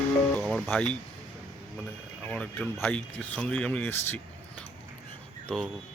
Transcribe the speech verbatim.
তো আমার ভাই মানে আমার একজন ভাইয়ের সঙ্গেই আমি এসেছি। তো